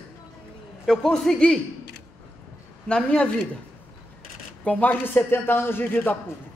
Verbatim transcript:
Eu consegui, na minha vida, com mais de setenta anos de vida pública,